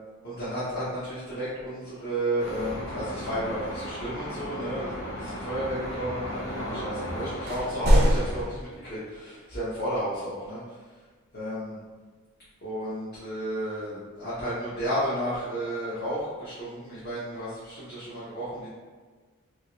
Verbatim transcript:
Und dann hat, hat natürlich direkt unsere, ähm, also es war ja noch nicht so schlimm und so, ne? Ist die Feuerwehr gekommen, hat die Scheiße gelöscht. Ich war auch zu Hause, ich hab's überhaupt nicht mitgekriegt. Ist ja im Vorderhaus auch, ne? Ähm, und äh, hat halt nur derbe nach äh, Rauch gestunken. Ich meine, du hast bestimmt ja schon mal gerochen, wie